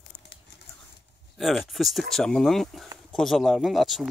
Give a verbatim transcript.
Evet, fıstık çamının kozalarının açıldığı